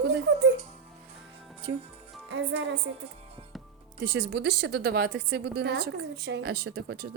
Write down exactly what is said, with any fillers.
Куди? Куди? Тю. А зараз я тут... Ти щось будеш ще додавати в цей будиночок? Так, звичайно. А що ти хочеш